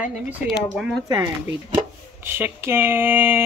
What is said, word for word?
Let me show y'all one more time, baby. Chicken.